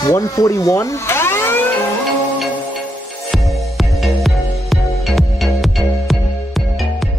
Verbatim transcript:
one forty-one.